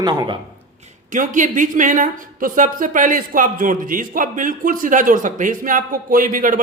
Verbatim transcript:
करना होगा, क्योंकि ये बीच में है ना, तो सबसे पहले इसको आप जोड़ दीजिए। इसको आप बिल्कुल सीधा जोड़ सकते हैं, इसमें आपको कोई भी गड़बड़